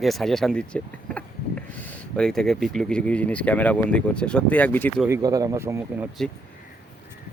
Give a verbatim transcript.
Suggestion দিচ্ছে, ওদিক থেকে পিকলু কিছু কিছু জিনিস ক্যামেরা বন্দি করছে। সত্যি এক বিচিত্র অভিজ্ঞতার আমরা সম্মুখীন হচ্ছি।